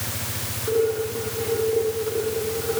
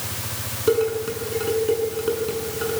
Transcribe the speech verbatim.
(no speech)